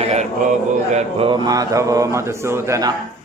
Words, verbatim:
गर्भो भूगर्भो माधवो Madhusudan